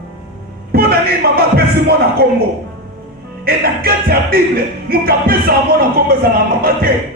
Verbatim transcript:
Mona ni mama pesi mona kombo. Et na kati ya Bible, muta pesa mona kombo za la mama te.